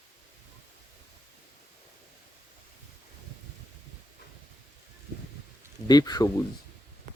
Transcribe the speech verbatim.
Deep সবুজ।